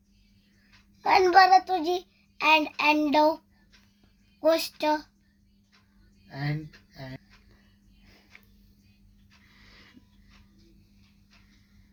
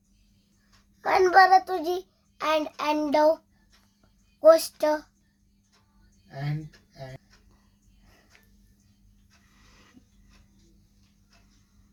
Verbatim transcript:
पण बरं तुझी अँड अँड गोष्ट अँड